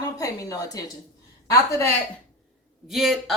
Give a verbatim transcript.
Don't pay me no attention. After that, get